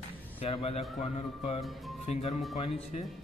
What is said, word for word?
ત્યારબાદ આ કોર્નર ઉપર ફિંગર મૂકવાની છે